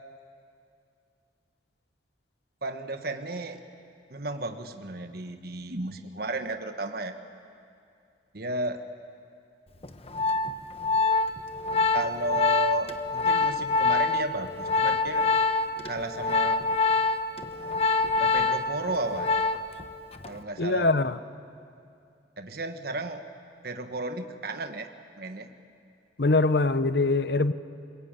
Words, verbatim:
Van de Ven ini memang bagus sebenarnya di di musim kemarin ya, terutama ya. Dia kalau mungkin musim kemarin dia bagus, cuman dia kalah sama Pedro Porro awal, kalau nggak salah. Iya. Tapi kan sekarang Pedro Porro ini ke kanan ya mainnya. Benar bang, jadi